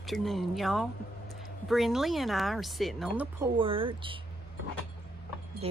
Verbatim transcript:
Afternoon, y'all. Brindley and I are sitting on the porch